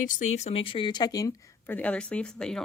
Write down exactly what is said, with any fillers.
each sleeve, so make sure you're checking for the other sleeve so that you don't